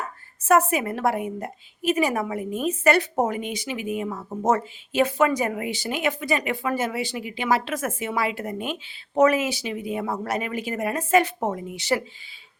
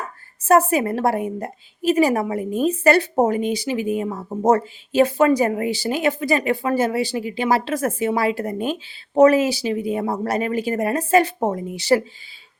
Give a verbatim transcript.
സസ്യം എന്ന് പറയുന്നത്. ഇതിനെ നമ്മൾ ഇനി സെൽഫ് പോളിനേഷന് വിധേയമാകുമ്പോൾ എഫ് വൺ ജനറേഷന് എഫ് ജൻ എഫ് വൺ ജനറേഷന് കിട്ടിയ മറ്റൊരു സസ്യവുമായിട്ട് തന്നെ പോളിനേഷന് വിധേയമാകുമ്പോൾ അതിനെ വിളിക്കുന്ന പേരാണ് സെൽഫ് പോളിനേഷൻ.